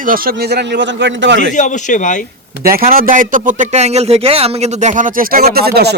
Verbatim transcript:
দর্শক নিজেরা নির্বাচন করে নিতে পারবে। জি জি অবশ্যই ভাই, দেখানোর দায়িত্ব প্রত্যেকটা অ্যাঙ্গেল থেকে আমি কিন্তু দেখানোর চেষ্টা করতেছি দর্শক।